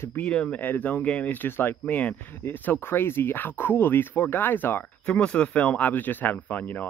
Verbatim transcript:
to beat him at his own game. It's just like, man, it's so crazy how cool these four guys are. Through most of the film, I was just having fun, you know.